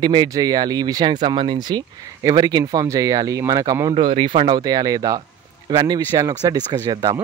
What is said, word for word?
Intimate చేయాలి, ఈ విషయానికి సంబంధించి ఎవరికి ఇన్ఫామ్ చేయాలి, మనకు అమౌంట్ రీఫండ్ అవుతాయా లేదా, ఇవన్నీ విషయాలను ఒకసారి డిస్కస్ చేద్దాము.